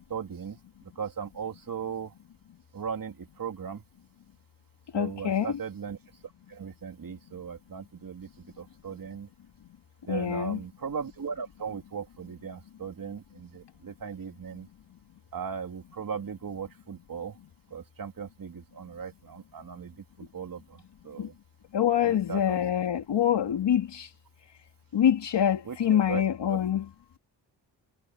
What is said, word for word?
studying because I'm also running a program. So I Okay. started learning something recently, so I plan to do a little bit of studying. Then Yeah. um, probably when I'm done with work for the day and studying in the later in the evening, I will probably go watch football because Champions League is on right now, and I'm a big football lover. So It I think was that also. uh what which which uh, Which team team do are I you support? on?